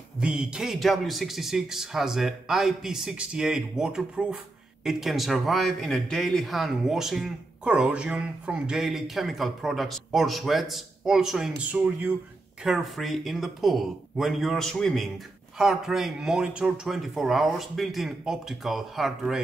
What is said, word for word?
The K W sixty-six has an I P six eight waterproof. It can survive in a daily hand washing, corrosion from daily chemical products or sweats also ensure you carefree in the pool when you are swimming. Heart rate monitor twenty-four hours, built-in optical heart rate